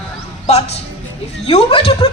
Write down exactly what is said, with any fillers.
But if you were to